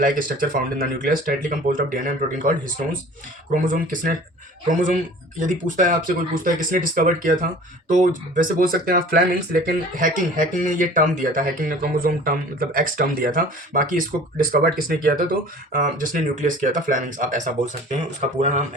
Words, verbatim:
like a structure found in the nucleus tightly composed of D N A and protein called histones. Chromosome किसने chromosome यदि पूछता है आपसे, कोई पूछता है किसने डिस्कवर किया था, तो वैसे बोल सकते हैं आप फ्लेमिंग्स, लेकिन हैकिंग हैकिंग ने ये टर्म दिया था, हैकिंग ने क्रोमोसोम टर्म मतलब एक्स टर्म दिया था, बाकी इसको डिस्कवर किसने किया था, तो जिसने न्यूक्लियस किया था फ्लेमिंग्स आप ऐसा बोल सकते हैं, उसका पूरा नाम